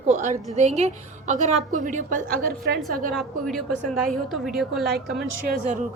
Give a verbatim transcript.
को अर्थ देंगे। अगर आपको वीडियो अगर फ्रेंड्स अगर आपको वीडियो पसंद आई हो तो वीडियो को लाइक कमेंट शेयर ज़रूर